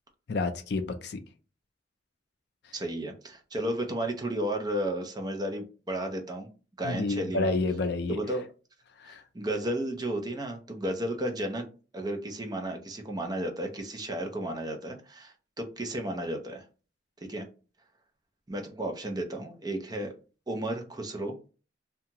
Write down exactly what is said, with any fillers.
राजकीय पक्षी। सही है। चलो फिर तुम्हारी थोड़ी और अ, समझदारी बढ़ा देता हूँ गायन जी शैली में। बढ़ाइए तो बढ़ाइए। बताओ, गजल जो होती है ना, तो गजल का जनक अगर किसी माना किसी को माना जाता है, किसी शायर को माना जाता है, तो किसे माना जाता है? ठीक है, मैं तुमको ऑप्शन देता हूँ। एक है उमर खुसरो,